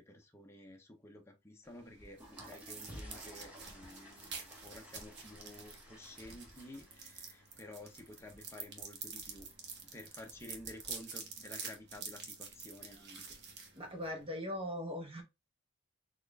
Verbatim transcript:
persone su quello che acquistano, perché c'è anche un tema che mh, ora siamo più coscienti, però si potrebbe fare molto di più per farci rendere conto della gravità della situazione anche. Ma guarda, io ho